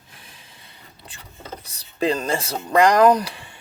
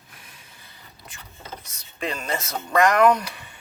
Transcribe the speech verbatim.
Spin this around.